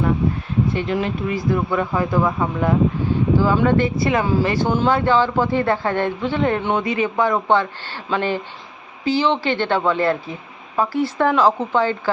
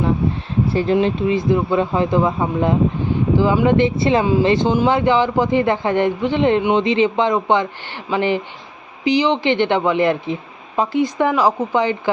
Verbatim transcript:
না, সেই জন্য ট্যুরিস্টদের উপরে হয়তো বা হামলা। তো আমরা দেখছিলাম এই সোনমার্গ যাওয়ার পথেই দেখা যায়, বুঝলে, নদীর এপার ওপার মানে পিওকে যেটা বলে আর কি, পাকিস্তান অকুপাইড